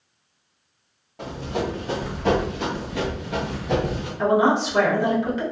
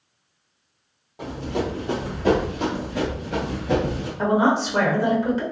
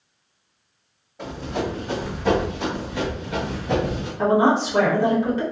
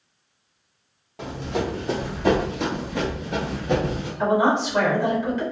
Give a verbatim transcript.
I will not swear that I put the